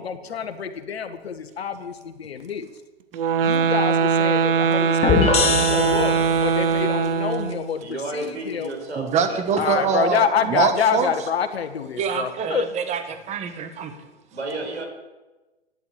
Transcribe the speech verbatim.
I'm trying to break it down because it's obviously being missed. You guys were saying that the Holy Spirit doesn't show up, but that they don't know him or receive him. You got to go for right, bro. Y'all, I got, y'all got it, bro. I can't do this, yeah, bro. They got the furniture coming. But yeah, yeah.